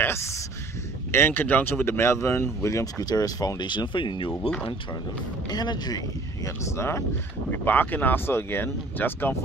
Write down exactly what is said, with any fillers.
S in conjunction with the Melvin Williams Gutierrez Foundation for Renewable Alternative Energy. You understand? We're back in NASA again. Just come